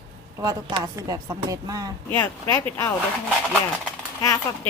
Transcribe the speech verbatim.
เพราะว่าตุ๊กตาซื้อแบบสำเร็จมาก yeah grab it out เดี๋ยว yeah half of